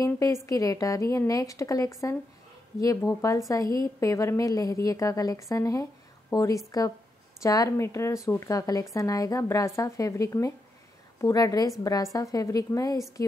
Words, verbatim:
इन पे इसकी रेट आ रही है। नेक्स्ट कलेक्शन ये भोपाल शाही पेवर में लहरिए का कलेक्शन है और इसका चार मीटर सूट का कलेक्शन आएगा ब्रासा फैब्रिक में। पूरा ड्रेस ब्रासा फैब्रिक में। इसकी